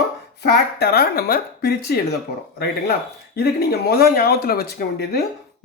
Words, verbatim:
ஃபேக்டராக நம்ம பிரித்து எழுத போகிறோம். ரைட்டுங்களா? இதுக்கு நீங்கள் முதல் ஞாபகத்தில் வச்சுக்க வேண்டியது